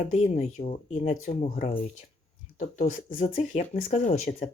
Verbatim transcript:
родиною і на цьому грають. Тобто з цих я б не сказала, що це